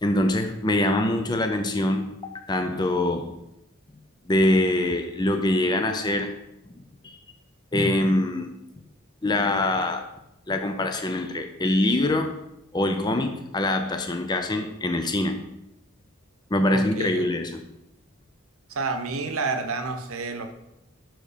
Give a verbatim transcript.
Entonces me llama mucho la atención tanto de lo que llegan a hacer em, la, la comparación entre el libro o el cómic a la adaptación que hacen en el cine. Me parece Ok. increíble eso. O sea, a mí la verdad no sé, lo,